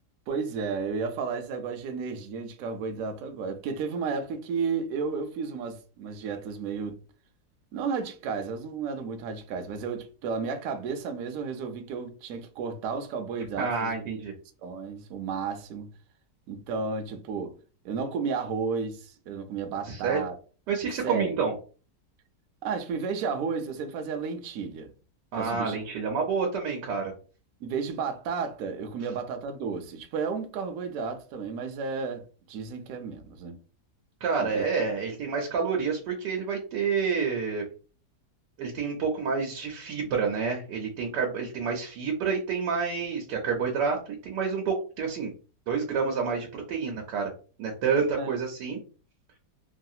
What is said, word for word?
Pois é, eu ia falar esse negócio de energia de carboidrato agora. Porque teve uma época que eu, eu fiz umas, umas dietas meio. Não radicais, elas não eram muito radicais, mas eu, tipo, pela minha cabeça mesmo, eu resolvi que eu tinha que cortar os carboidratos, as Ah, entendi. refeições, o máximo. Então, tipo, eu não comia arroz, eu não comia Sério? batata. Mas o que que você comia Sério. então? Ah, tipo, em vez de arroz, eu sempre fazia lentilha para Ah, substituir. lentilha é uma boa também, cara. Em vez de batata, eu comia batata doce. Tipo, é um carboidrato também, mas é, dizem que é menos, né? Cara, Então, é, ele tem mais calorias porque ele vai ter. Ele tem um pouco mais de fibra, né? Ele tem, car... ele tem mais fibra e tem mais. Que é carboidrato, e tem mais um pouco. Tem assim, dois gramas a mais de proteína, cara. Não é tanta é, coisa assim.